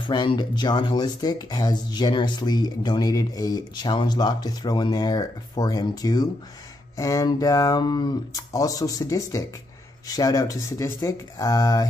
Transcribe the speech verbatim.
Friend John Holistic has generously donated a challenge lock to throw in there for him too. And um, also Sadistic. Shout out to Sadistic. Uh,